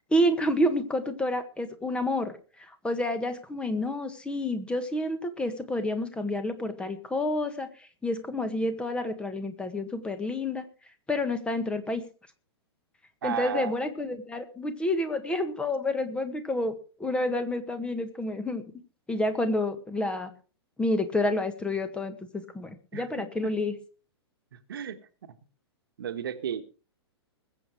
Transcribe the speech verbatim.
Y en cambio mi cotutora es un amor. O sea, ella es como de, no, sí, yo siento que esto podríamos cambiarlo por tal cosa, y es como así de toda la retroalimentación súper linda, pero no está dentro del país. Entonces Ah, demora en contestar muchísimo tiempo, me responde como una vez al mes también, es como, de, "Mm". Y ya cuando la, mi directora lo ha destruido todo, entonces como, de, ya para qué lo lees. no, mira que